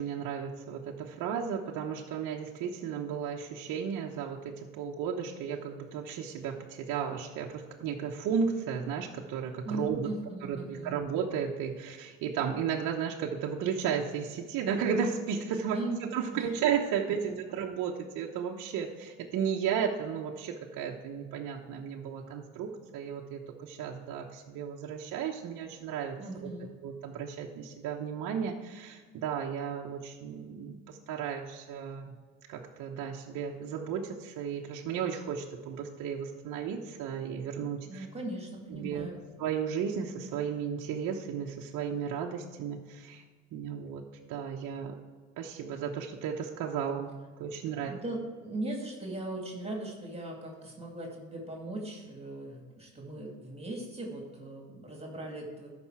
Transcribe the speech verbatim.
мне нравится вот эта фраза, потому что у меня действительно было ощущение за вот эти полгода, что я как будто вообще себя потеряла, что я просто как некая функция, знаешь, которая как Мгм, робот, мгм, который только мгм. работает и и там иногда, знаешь, как это выключается из сети, да, когда спит, потом опять М. утром включается и опять Мгм. идет работать. И это вообще, это не я, это, ну, вообще какая-то непонятная мне была конструкция. И вот я только щас, да, к себе возвращаюсь. И мне очень нравится вот это Мгм. вот обращать на себя внимание. Да, я очень постараюсь, э, как-то, да, о себе заботиться, и потому что мне очень хочется побыстрее восстановиться и вернуть Ну, конечно, себе понимаю. свою жизнь со своими интересами, со своими радостями. Ня вот, да, я спасибо за то, что ты это сказала. Это очень нравится. Да не за что. Я очень рада, что я как-то смогла тебе помочь, э, что мы вместе вот, э, разобрали твою